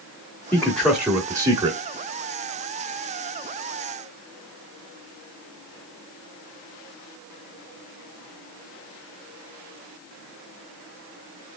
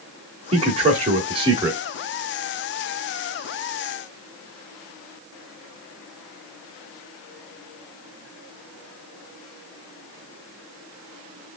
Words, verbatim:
He could trust her with the secret.